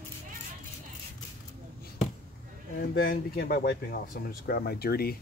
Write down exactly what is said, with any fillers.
And then begin by wiping off. So I'm going to just grab my dirty